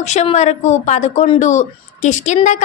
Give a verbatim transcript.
మోక్షం వరకు పదకొండు కిష్కింధ